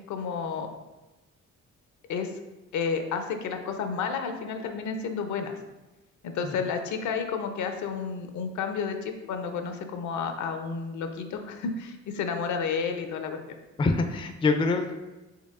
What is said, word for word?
como es, eh, hace que las cosas malas al final terminen siendo buenas. Entonces la chica ahí como que hace un, un cambio de chip cuando conoce como a, a un loquito y se enamora de él y toda la cuestión. Yo creo,